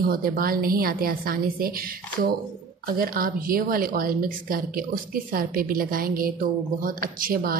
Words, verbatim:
होते, बाल नहीं आते आसानी से। सो अगर आप ये वाले ऑयल मिक्स करके उसके सर पे भी लगाएंगे तो बहुत अच्छे बाल